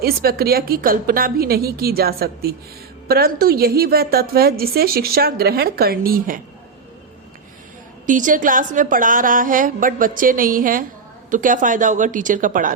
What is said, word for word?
इस प्रक्रिया की कल्पना भी नहीं की जा सकती, परंतु यही वह तत्व है जिसे शिक्षा ग्रहण करनी है। टीचर क्लास में पढ़ा रहा है बट बच्चे नहीं हैं, तो क्या फायदा होगा टीचर का पढ़ाने